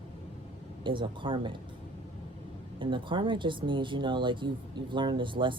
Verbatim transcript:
is a karmic. And the karmic just means, you know, like you've, you've learned this lesson